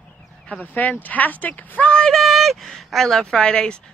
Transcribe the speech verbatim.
Have a fantastic Friday. I love Fridays.